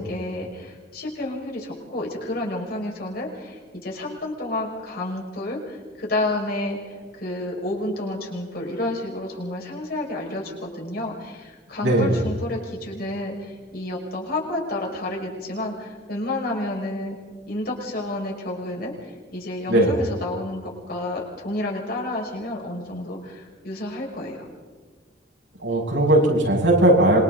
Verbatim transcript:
게 실패 확률이 적고 이제 그런 영상에서는 이제 삼 분 동안 강불, 그다음에 그 오 분 동안 중불 이런 식으로 정말 상세하게 알려주거든요. 강불, 네. 중불의 기준은 이 어떤 화구에 따라 다르겠지만 웬만하면은 인덕션의 경우에는 이제 영상에서 네. 나오는 것과 동일하게 따라하시면 어느 정도 유사할 거예요. 어 그런 걸 좀 잘 살펴봐야